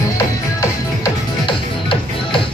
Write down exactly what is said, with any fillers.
(no speech)